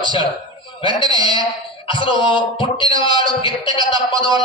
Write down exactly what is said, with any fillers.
వచ్చాడు. వెంటనే అసలు పుట్టినవాడు గిట్టక తప్పదు